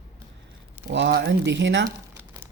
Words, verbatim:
وعندي هنا